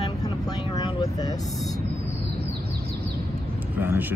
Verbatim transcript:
I'm kind of playing around with this. Vanish